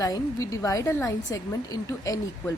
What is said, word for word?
line, we divide a line segment into n equal